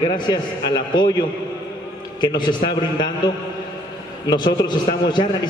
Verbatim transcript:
Gracias al apoyo que nos está brindando, nosotros estamos ya realizando